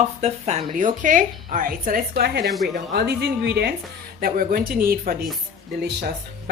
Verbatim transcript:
of the family. Okay, all right, so let's go ahead and break down all these ingredients that we're going to need for this delicious